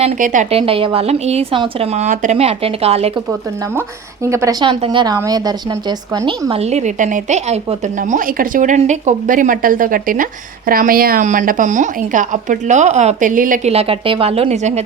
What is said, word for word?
దానికైతే అటెండ్ అయ్యే వాళ్ళం. ఈ సంవత్సరం మాత్రమే అటెండ్ కాలేకపోతున్నాము. ఇంకా ప్రశాంతంగా రామయ్య దర్శనం చేసుకొని మళ్ళీ రిటర్న్ అయితే అయిపోతున్నాము. ఇక్కడ చూడండి కొబ్బరి మట్టలతో కట్టిన రామయ్య మండపము. ఇంకా అప్పట్లో పెళ్ళిళ్ళకి ఇలా కట్టేవాళ్ళు. నిజంగా